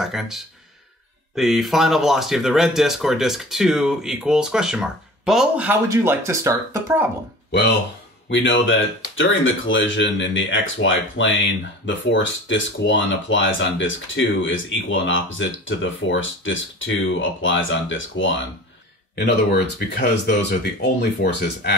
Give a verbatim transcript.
second. The final velocity of the red disk, or disk two, equals question mark. Bo, how would you like to start the problem? Well, we know that during the collision in the X Y plane, the force disk one applies on disk two is equal and opposite to the force disk two applies on disk one. In other words, because those are the only forces